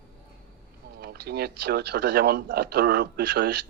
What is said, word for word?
তিনি ছোট যেমন আত্মরূপ বিষয়